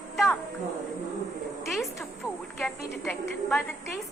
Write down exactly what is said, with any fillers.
Tongue. Taste of food can be detected by the taste